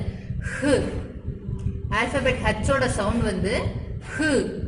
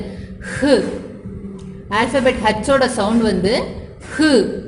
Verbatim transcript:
ஹ. Alphabet ஹச்சோட sound வந்து ஹ.